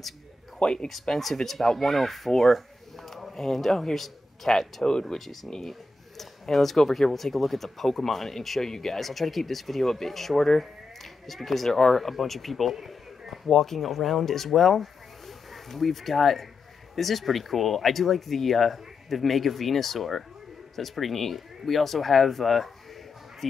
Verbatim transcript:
It's quite expensive. It's about one oh four. And oh, here's Cat Toad, which is neat. And let's go over here. We'll take a look at the Pokemon and show you guys. I'll try to keep this video a bit shorter, just because there are a bunch of people walking around as well. We've got, this is pretty cool. I do like the uh, the Mega Venusaur. So that's pretty neat. We also have uh, the